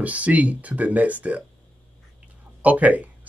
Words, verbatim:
proceed to the next step. Okay,